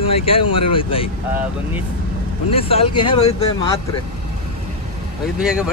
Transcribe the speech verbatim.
में क्या उम्र है रोहित भाई? उन्नीस उन्नीस साल के हैं रोहित भाई मात्र। रोहित भैया के